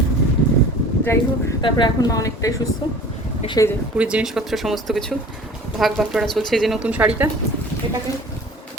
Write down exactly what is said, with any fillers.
যাই হোক, তারপরে এখন মা অনেকটাই সুস্থ। এসে যে পুরীর জিনিসপত্র সমস্ত কিছু ভাগ ভাগ করা চলছে। এই যে নতুন শাড়িটা, এটাকে